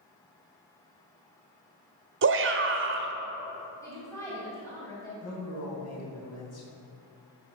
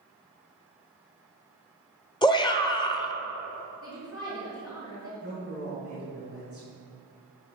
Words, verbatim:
Did you try it? It's not right. No, no, maybe.